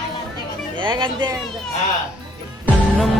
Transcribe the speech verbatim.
అంతే